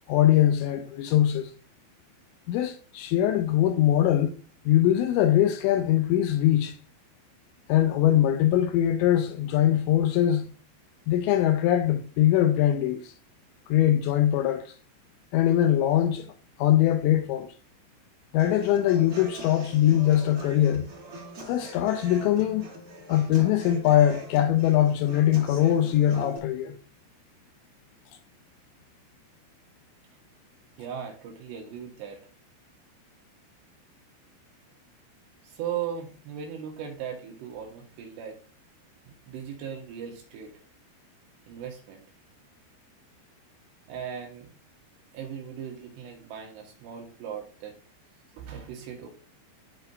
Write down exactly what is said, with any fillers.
audience, and resources. This shared growth model reduces the risk and increase reach. And when multiple creators join forces, they can attract bigger brand deals, create joint products, and even launch on their platforms. That is when the YouTube stops being just a career and starts becoming a business empire capable of generating crores year after year. Yeah, I totally agree with that. So when you look at that, YouTube almost feel like digital real estate investment, and every video is looking like buying a small plot that appreciate